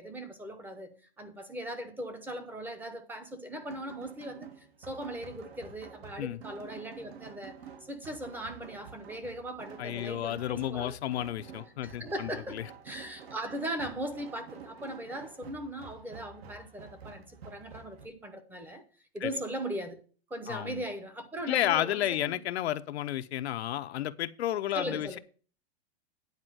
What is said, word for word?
எதுவுமே நம்ம சொல்லக்கூடாது. அந்த பசங்க ஏதாவது எடுத்து உடைச்சாலும் பரவால்ல, ஏதாவது ஃபேன் ஸ்விட்ச் என்ன பண்ணுவாங்கன்னா, மோஸ்ட்லி வந்து சோஃபா மேல ஏறி குதிக்கிறது, அப்புறம் அழுக்கு காலோட இல்லாட்டி வந்து அந்த ஸ்விட்சஸ் வந்து ஆன் பண்ணி, ஆஃப் பண்ணி வேக வேகமா பண்றது. அந்த ஐயோ! லைட் அது வந்து ரொம்ப சும்மா மோசமான விஷயம். அது பண்றதுலயே. அதுதான் நான் மோஸ்ட்லி பார்த்துருக்கேன். அப்ப நம்ம ஏதாவது சொன்னோம்னா, அவங்க ஏதாவது அவங்க பேரண்ட்ஸ் ஏதாவது தப்பா நெனச்சுக்க போறாங்கன்ற ஒரு ஃபீல் பண்றதுனால, எதுவும் சரி. சொல்ல முடியாது. கொஞ்சம் ஆமா. அமைதியாயிருவேன். அப்புறம் இல்ல என்ன பண்ணுவோம், அதுல பசங்க எனக்கு என்ன வருத்தமான விஷயம்னா, அந்த பெற்றோர்களும் அந்த சொல்லுங்க, சொல்லுங்க. விஷயம்